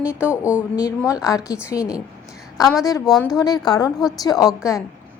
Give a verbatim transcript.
নিত ও নির্মল আর কিছুই নেই। আমাদের বন্ধনের কারণ হচ্ছে অজ্ঞান।